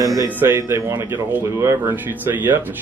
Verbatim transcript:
And they'd say they want to get a hold of whoever, and she'd say, yep. And